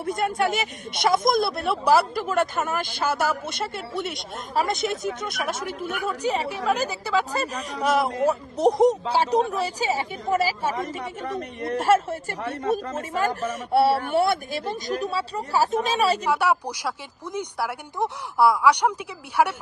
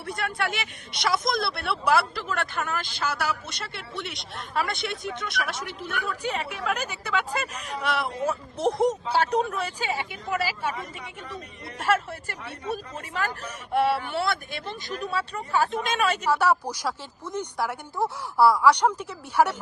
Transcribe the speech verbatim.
অভিযান চালিয়ে সাফল্য পেল বাগডোগরা থানা সাদা পোশাকের পুলিশ। আমরা সেই চিত্র সরাসরি তুলে ধরছি। একেবারে দেখতে পাচ্ছেন বহু কার্টুন রয়েছে, একের পর এক কার্টুন থেকে কিন্তু উদ্ধার হয়েছে বিপুল পরিমাণ মদ এবং শুধুমাত্র কার্টুনে নয়, সাদা পোশাকের পুলিশ তারা কিন্তু আসাম থেকে বিহারে